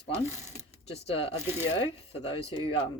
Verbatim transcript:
one. Just a, a video for those who um,